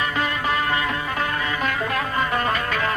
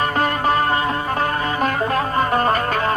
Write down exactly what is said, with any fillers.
(no speech)